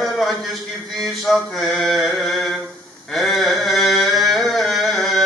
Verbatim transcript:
και σκεφτήσατε